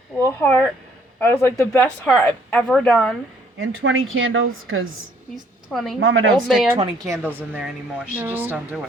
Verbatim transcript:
Little heart. That was like the best heart I've ever done. And twenty candles, because He's twenty. Mama don't Old stick man. twenty candles in there anymore. She no. just don't do it.